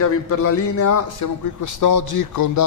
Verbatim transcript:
Kevin per la linea, siamo qui quest'oggi con